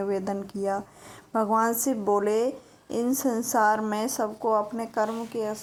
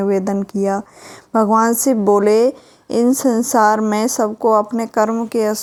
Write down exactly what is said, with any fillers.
निवेदन किया। भगवान शिव बोले, इन संसार में सबको अपने कर्म के